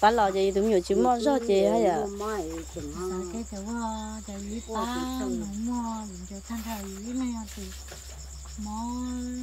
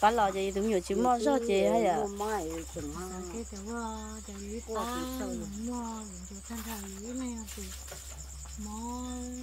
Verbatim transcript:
cá lò gì tụi nhiều chứ mò rõ chị hay à cái chỗ cái gì ta mò cho thanh thầy này thì mò